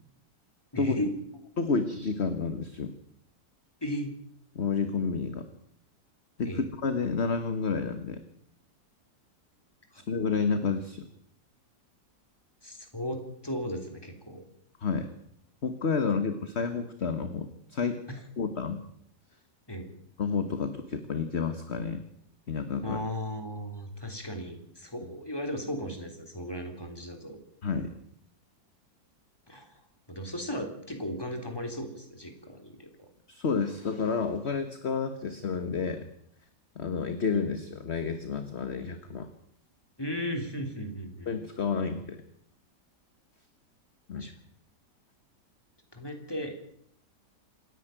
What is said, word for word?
徒歩い、え徒歩いちじかんなんですよ。ー、え最寄りコンビニが。で、ー、え車でななふんぐらいなんで、それぐらい田舎ですよ。相当ですね、結構。はい。北海道の結構最北端の方、最高端えの方とかと結構似てますかね。田舎が。ああ、確かに、そう言われてもそうかもしれないですね、そのぐらいの感じだと。はい。でもそしたら結構お金貯まりそうですね、実家にいれば。そうです。だからお金使わなくて済むんで、あの、いけるんですよ。来月末までにひゃくまん。うーん、これ使わないんで。うん。確かに。貯めて、